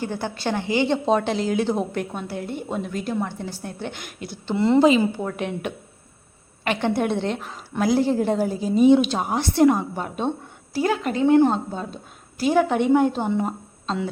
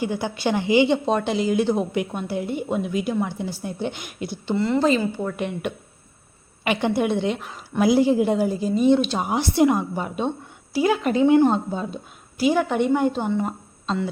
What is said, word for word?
ಇದ ತಕ್ಷಣ ಹೇಗೆ ಪಾಟಲ್ಲಿ ಇಳಿದು ಹೋಗಬೇಕು ಅಂತ ಹೇಳಿ ಒಂದು ವಿಡಿಯೋ ಮಾಡ್ತೇನೆ ಸ್ನೇಹಿತರೆ. ಇದು ತುಂಬ ಇಂಪಾರ್ಟೆಂಟ್. ಯಾಕಂತ ಹೇಳಿದರೆ ಮಲ್ಲಿಗೆ ಗಿಡಗಳಿಗೆ ನೀರು ಜಾಸ್ತಿನೂ ಆಗಬಾರ್ದು, ತೀರಾ ಕಡಿಮೆನೂ ಆಗಬಾರ್ದು. ತೀರಾ ಕಡಿಮೆ ಆಯಿತು ಅನ್ನೋ ಅಂದರೆ